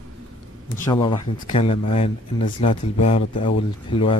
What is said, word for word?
إن شاء الله راح نتكلم عن النزلات الباردة أو الانفلونزا